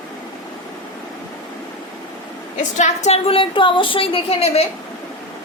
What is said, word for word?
স্ট্রাকচারগুলো একটু অবশ্যই দেখে নেবে।